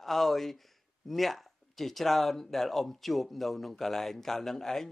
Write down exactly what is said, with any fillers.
ơi nè chỉ ra để ôm chụp đâu nông cả lại cả năng ấy